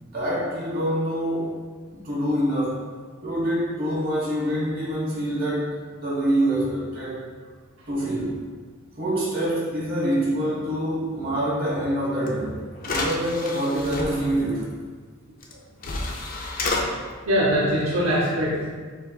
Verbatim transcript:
that you don't know to do enough. You did too much, you didn't even feel that the way you expected to feel. Footsteps is a ritual to mark the end of the day, even when the body doesn't need it. Yeah, that ritual aspect